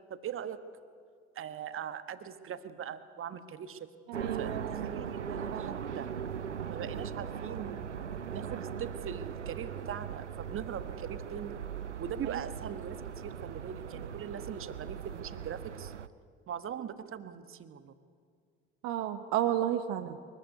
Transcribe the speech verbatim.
طب ايه رايك آه، ادرس جرافيك بقى واعمل كارير شيفت حتى ما بقيناش عارفين ناخد ستيب في الكارير بتاعنا فبنهرب من كارير تاني، وده بيبقى اسهل لناس كتير. خلي بالك يعني كل الناس اللي شغالين في الموشن جرافيكس معظمهم دكاتره مهندسين والله. اه اه والله فعلا.